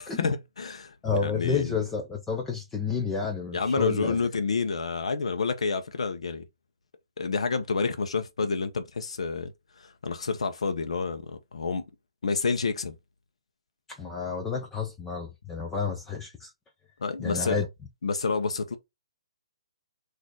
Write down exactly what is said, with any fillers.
اه، ما يعني. ليش بس بس هو ما كانش تنين يعني، يا عم مش انا هو مش بقول اللي انه تنين، آه، عادي، ما انا بقول لك هي على فكره يعني. دي حاجه بتبقى رخمه شويه في بادل، اللي انت بتحس آه، انا خسرت على الفاضي، اللي هو هو ما يستاهلش يكسب. ما هو ده اللي كنت حاصل النهارده، يعني هو فعلا ما يستحقش يكسب. آه، يعني بس عادي. بس لو بصيت له